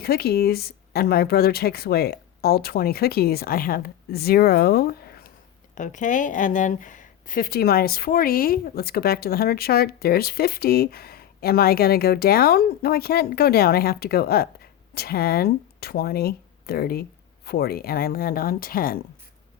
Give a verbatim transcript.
cookies and my brother takes away all twenty cookies, I have zero. Okay, and then fifty minus forty, let's go back to the one hundred chart. There's fifty. Am I going to go down? No, I can't go down. I have to go up. ten, twenty, thirty, forty, and I land on ten.